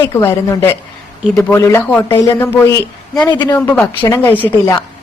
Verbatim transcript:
വരുന്നുണ്ട്. ഇതുപോലുള്ള ഹോട്ടലിലൊന്നും പോയി ഞാൻ ഇതിനു മുമ്പ് ഭക്ഷണം കഴിച്ചിട്ടില്ല.